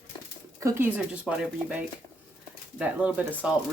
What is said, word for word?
Cookies are just whatever you bake. That little bit of salt